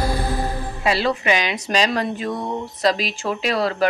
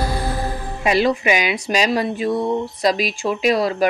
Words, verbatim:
Hello friends, मैं मंजू। सभी छोटे और बड़े